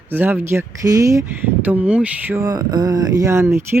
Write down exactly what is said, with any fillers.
завдяки тому, що е, я не тільки